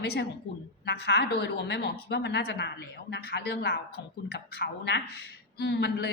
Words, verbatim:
ไม่ใช่ของคุณนะคะโดยรวมแม่หมอคิดว่ามันน่าจะนานแล้วนะคะเรื่องราวของคุณกับเขานะอืมมันเลย